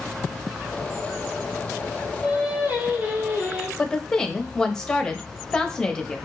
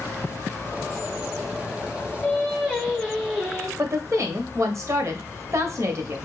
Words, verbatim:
But the thing, once started, fascinated you.